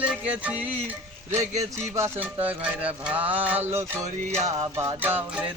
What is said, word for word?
রেখেছি রেখেছি বাসন্ত ঘরে ভালো করিয়া বাজাও রে।